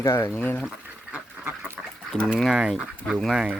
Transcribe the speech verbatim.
ก็อย่างนี้นะครับกินง่ายอยู่ง่าย